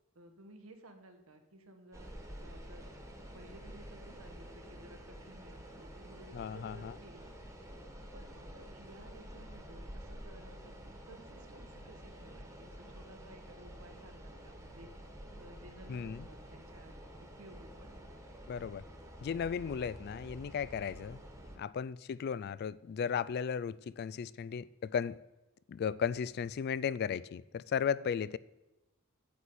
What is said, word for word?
अ, तुम्ही हे सांगाल का, की समजा अ, जर पहिले तुम्ही जसं सांगितलं, की जरा कठीण आहे असं, हां, ते हां, जर हां. केलं. पण ह्या ह्याच्यामध्ये असं करण्यासाठी कन्सिस्टन्सी कशी ठेवायची? असा छोटासा एखादा उपाय सांगाल का? म्हणजे अ, जे नवीन हं. आहेत त्यांच्या उपयोगी पडेल? बरोबर. जे नवीन मुलं आहेत ना, यांनी काय करायचं, आपण शिकलो ना, रोज जर आपल्याला रोजची कन्सिस्टंटी कन क कन्सिस्टन्सी मेंटेन करायची, तर सर्वात पहिले ते